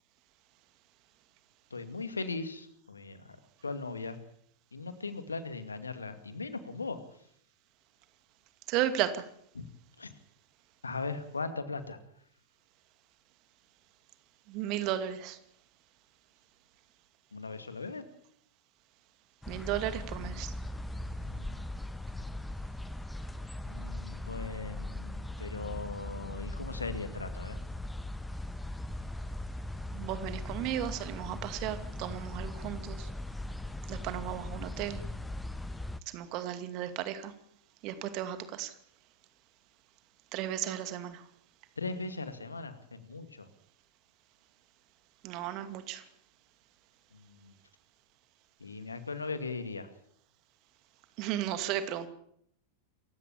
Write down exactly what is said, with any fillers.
Estoy muy feliz con mi actual novia y no tengo planes de engañarla, y menos con vos. Te doy plata. A ver, ¿cuánta plata? Mil dólares. ¿Una vez sola, bebé? Mil dólares por mes. Pero, ¿cómo sería el trato? Vos venís conmigo, salimos a pasear, tomamos algo juntos, después nos vamos a un hotel, hacemos cosas lindas de pareja y después te vas a tu casa. Tres veces a la semana. ¿Tres veces a la semana? Es mucho. No, no es mucho. ¿Y mi actual novia qué diría? No sé, pero